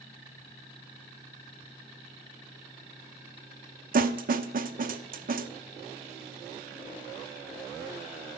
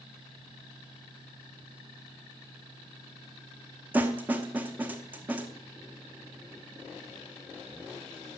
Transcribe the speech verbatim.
(no speech)